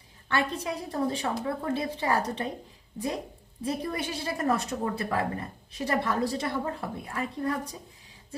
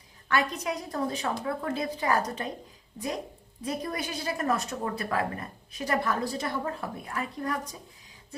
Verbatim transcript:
আর কি চাইছি, তোমাদের সম্পর্ক ডেপথটা এতটাই যে যে কেউ এসে সেটাকে নষ্ট করতে পারবে না, সেটা ভালো যেটা হবার হবে। আর কি ভাবছে